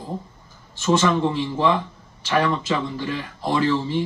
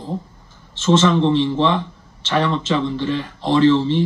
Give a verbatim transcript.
소상공인과 자영업자분들의 어려움이